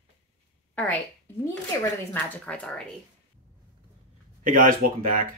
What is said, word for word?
All right, you need to get rid of these magic cards already. Hey guys, welcome back.